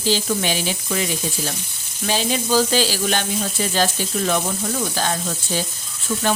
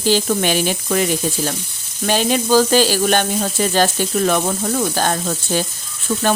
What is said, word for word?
একটু ম্যারিনেট করে রেখেছিলাম। ম্যারিনেট বলতে এগুলো আমি হচ্ছে জাস্ট একটু লবণ হলুদ আর হচ্ছে শুকনো